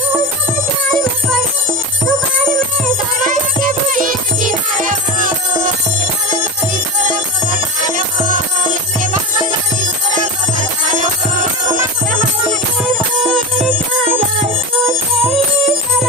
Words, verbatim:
(no speech)